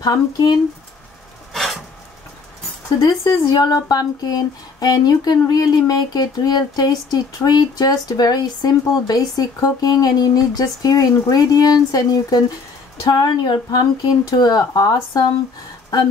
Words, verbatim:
pumpkin. So this is yellow pumpkin, and you can really make it real tasty treat, just very simple basic cooking, and you need just few ingredients and you can turn your pumpkin to an awesome